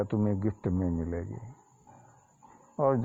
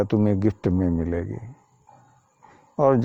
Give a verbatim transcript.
तुम्हें गिफ्ट में मिलेगी। और